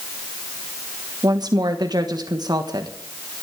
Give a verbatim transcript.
Once more the judges consulted.